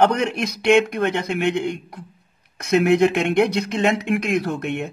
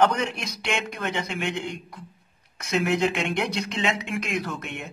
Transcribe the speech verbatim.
अब अगर इस टेप की वजह से मेजर से मेजर करेंगे जिसकी लेंथ इंक्रीज हो गई है,